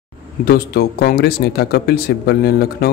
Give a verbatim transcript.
दोस्तों, कांग्रेस नेता कपिल सिब्बल ने लखनऊ